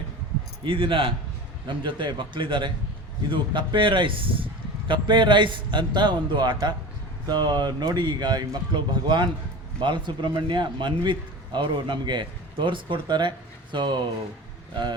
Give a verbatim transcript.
ಈ ದಿನ ನಮ್ಮ ಜೊತೆ ಮಕ್ಕಳಿದ್ದಾರೆ. ಇದು ಕಪ್ಪೆ ರೈಸ್ ಕಪ್ಪೆ ರೈಸ್ ಅಂತ ಒಂದು ಆಟ. ಸೊ ನೋಡಿ, ಈಗ ಈ ಮಕ್ಕಳು ಭಗವಾನ್, ಬಾಲಸುಬ್ರಹ್ಮಣ್ಯ, ಮನ್ವಿತ್ ಅವರು ನಮಗೆ ತೋರಿಸ್ಕೊಡ್ತಾರೆ. ಸೊ